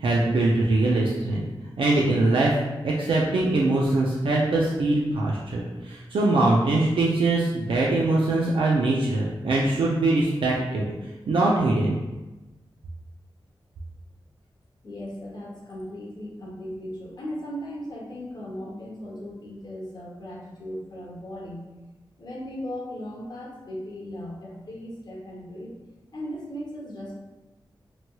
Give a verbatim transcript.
help build real strength. And in life, accepting emotions help us heal faster. So mountains teach us that emotions are natural and should be respected, not hidden. Yes, uh, that's completely, completely true. And sometimes I think uh, mountains also teach us uh, gratitude for our body. When we walk long paths, we feel uh, every step and breathe, and this makes us